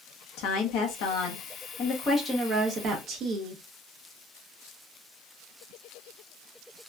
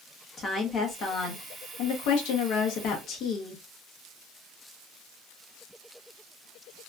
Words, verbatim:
Time passed on, and the question arose about tea.